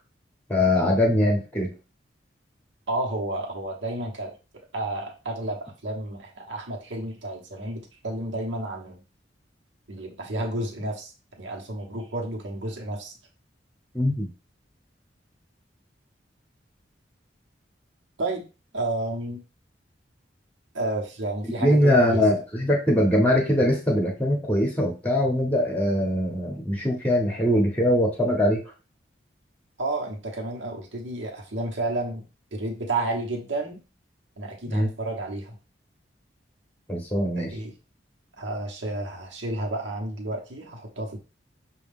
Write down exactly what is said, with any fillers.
فعجبني يعني كده. اه هو هو دايما كانت آه، اغلب افلام احمد حلمي بتاعت زمان بتتكلم دايما عن، بيبقى فيها جزء نفس، يعني الف مبروك برضو كان جزء نفس. مم. طيب آم، آه يعني في حاجة عايزين تاني عايز. آه، عايزك تبقى تجمع لي كده لستة بالافلام الكويسه وبتاع، ونبدا آه نشوف يعني الحلو اللي فيها واتفرج عليه. اه انت كمان قلت لي افلام فعلا الريت بتاعها عالي جدا، انا اكيد مم. هتفرج عليها. خلصانه ماشي. اوكي، هش- هشيلها بقى عندي دلوقتي، هحطها في